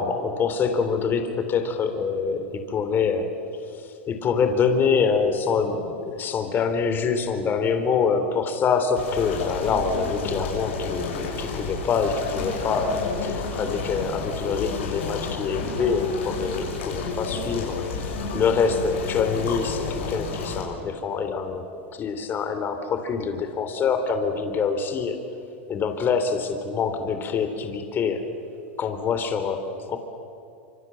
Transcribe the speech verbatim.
On pensait qu'au Modric, peut-être, euh, il pourrait, euh, il pourrait donner euh, son, son dernier jus, son dernier mot euh, pour ça, sauf que bah, là, on a vu clairement qu'il ne pouvait pas, il pouvait pas euh, avec, euh, avec le rythme des matchs qui est élevé, il ne pouvait, pouvait pas suivre le reste. Tchouaméni, c'est quelqu'un qui c'est un, défend, il a un, qui, c'est un, il a un profil de défenseur, Camavinga aussi, et donc là, c'est ce manque de créativité qu'on voit sur